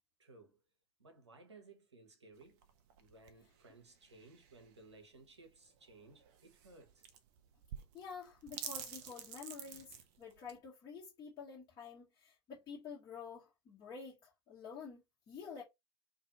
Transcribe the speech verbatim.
True. But why does it feel scary? When friends change, when relationships change, it hurts. Yeah, because we hold memories. We try to freeze people in time, but people grow, break, learn, heal.